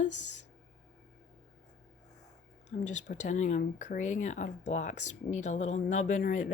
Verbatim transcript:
I'm just pretending I'm creating it out of blocks. Need a little nubbin right there.